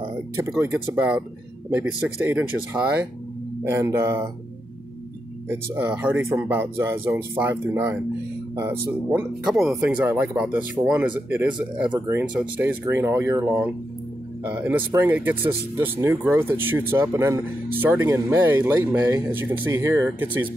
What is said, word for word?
Uh, typically gets about maybe six to eight inches high, and uh, it's uh, hardy from about uh, zones five through nine. Uh, so one a couple of the things that I like about this, for one, is it is evergreen, so it stays green all year long. Uh, in the spring, it gets this, this new growth that shoots up, and then starting in May, late May, as you can see here, it gets these